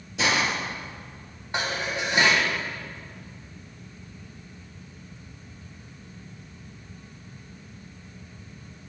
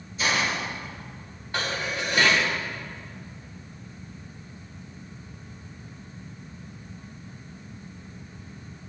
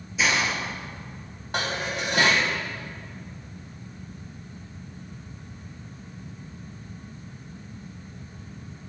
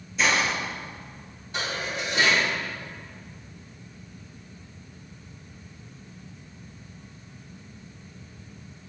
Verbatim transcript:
(no speech)